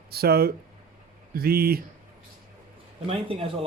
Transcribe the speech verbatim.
So the the main thing as well